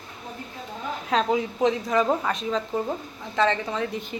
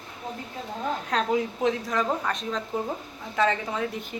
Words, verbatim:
হ্যাঁ প্রদীপ ধরাবো, আশীর্বাদ করবো। তার আগে তোমাদের দেখিয়ে